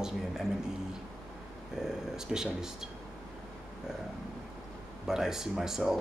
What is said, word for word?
calls me an M and E uh, specialist, um, but I see myself